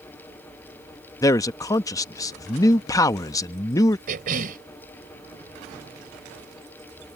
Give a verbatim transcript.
There is a consciousness of new powers and newer...